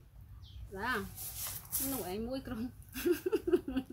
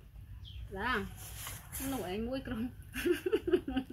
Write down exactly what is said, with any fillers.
Đó, nụ ấy mũi cong.